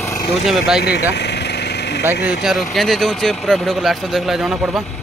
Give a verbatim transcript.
जो बाइक रे बाइक रे केंदे जो पूरा वीडियो को लास्ट देखला जाना पड़बा।